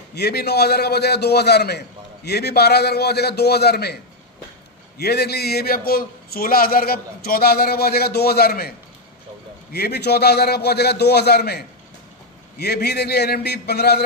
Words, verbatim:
ये भी नौ हज़ार का पहुँचेगा दो हज़ार में, ये भी बारह हज़ार का पहुँचेगा दो हज़ार में, ये देख लीजिए ये भी आपको सोलह हज़ार का चौदह हज़ार का पहुँचेगा दो हज़ार में, ये भी चौदह हज़ार का पहुँचेगा दो हज़ार में, ये भी देख लीजिए एन एम डी पंद्रह हज़ार